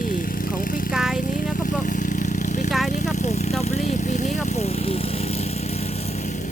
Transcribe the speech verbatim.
ของปีกายนี้นะเขาปลูกปีกายนี้ก็ปลูกสตรอเบอรี่ปีนี้ก็ปลูกอีก